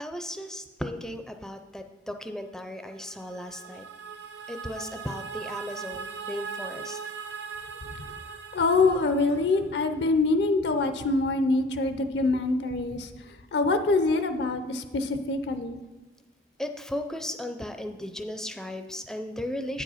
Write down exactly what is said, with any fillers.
I was just thinking about that documentary I saw last night. It was about the Amazon rainforest. Oh, really? I've been meaning to watch more nature documentaries. Uh, what was it about specifically? It focused on the indigenous tribes and their relationship